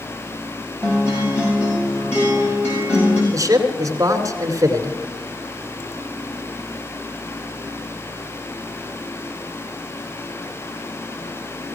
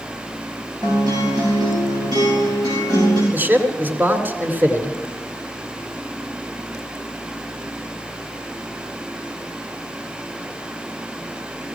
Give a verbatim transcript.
The ship was bought and fitted.